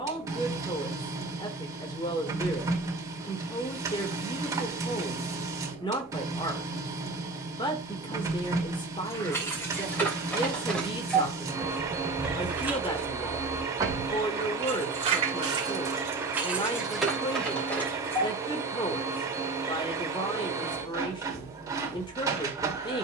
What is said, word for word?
All good poets, epic as well as lyric, compose their beautiful poems not by art, but because they are inspired. Yes, indeed, Socrates, I feel that in you, for your words set my soul, and I am persuaded that good poets, by a divine inspiration, interpret the things